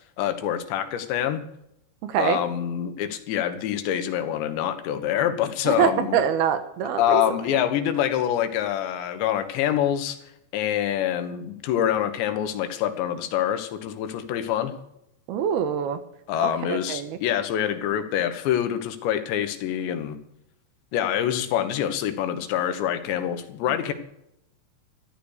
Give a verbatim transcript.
uh, towards Pakistan. Okay. Um, it's, yeah, these days you might want to not go there, but, um, not, not um, yeah, we did like a little, like, uh, gone on camels and toured around on camels and like slept under the stars, which was, which was pretty fun. Ooh. Um, okay. It was, yeah, so we had a group, they had food, which was quite tasty, and yeah, it was just fun, just, you know, sleep under the stars, ride camels, ride a camel.